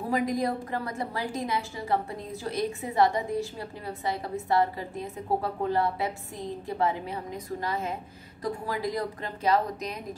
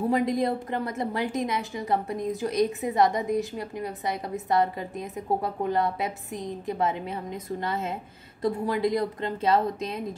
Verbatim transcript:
भूमंडलीय उपक्रम मतलब मल्टीनेशनल कंपनीज जो एक से ज़्यादा देश में अपने व्यवसाय का विस्तार करती हैं, जैसे कोका कोला, पेप्सी, इनके बारे में हमने सुना है। तो भूमंडलीय उपक्रम क्या होते हैं?